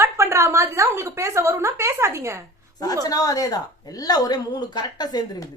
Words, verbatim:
Hurt பண்ற மாதிரி தான் உங்களுக்கு பேச வரும்னா பேசாதீங்க. சச்சனாவும் அதேதான், எல்லாம் ஒரே மூணு கரெக்டா சேர்ந்துருக்குது.